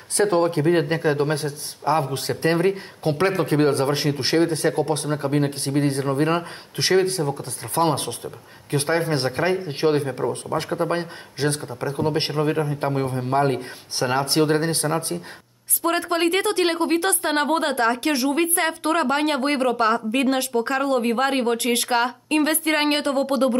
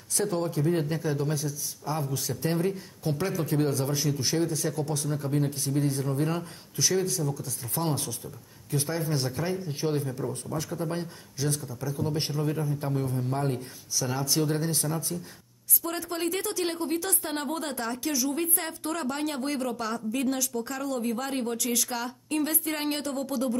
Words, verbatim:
Сето ова ќе биде некаде до месец август, септември, комплетно ќе бидат завршени тушевите, секоја посебна кабина ќе се биде изреновирана. Тушевите се во катастрофална состојба. Ќе оставивме за крај, значи одивме прво со мажката бања, женската претходно беше реновирана и таму имавме мали санации, одредени санации. Според квалитетот и лековитоста на водата, Кежувица е втора бања во Европа, веднаш по Карлови Вари во Чешка. Инвестирањето во подобрување